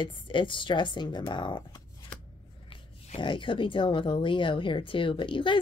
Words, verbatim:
It's, it's stressing them out. Yeah, you could be dealing with a Leo here too, but you guys